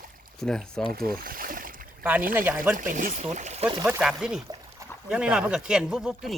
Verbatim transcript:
นะสองตัวปลานี้นะอยากให้เพิ่นเป็นที่สุดก็จะว่าจับดินี่ยังในน้อยเพิ่นก็เขียนปุ๊บปุ๊บที่นี่